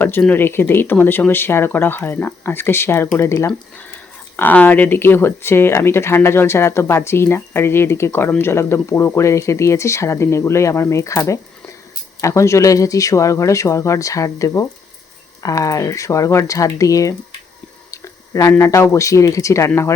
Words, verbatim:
জন্য রেখে দেই, তোমাদের সঙ্গে শেয়ার করা হয় না, আজকে শেয়ার করে দিলাম। আর এদিকে হচ্ছে আমি তো ঠান্ডা জল ছাড়া তো বাঁচিই না, আর এই যে এদিকে গরম জল একদম পুরো করে রেখে দিয়েছি, সারাদিন এগুলোই আমার মেয়ে খাবে। এখন চলে এসেছি শোয়ার ঘরে, শোয়ার ঘর ঝাড় দেব। আর শোয়ার ঘর ঝাড় দিয়ে রান্নাটাও বসিয়ে রেখেছি রান্নাঘরে।